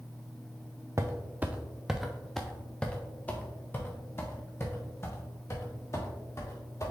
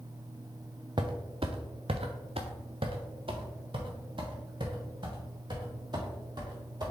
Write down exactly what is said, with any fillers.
(no speech)